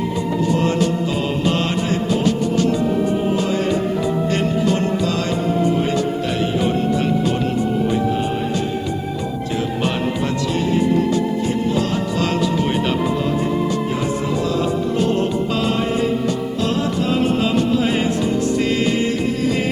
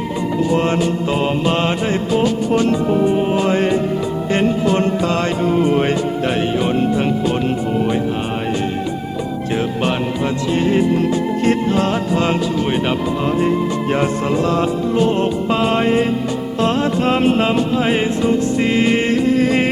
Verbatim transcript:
วันต่อมาได้พบคนป่วยเห็นคนตายด้วยได้ยนทั้งคนโหยหายเจอบรรพชิตคิดหาทางช่วยดับภัยอย่าสละโลกไปหาธรรมนำให้สุขสี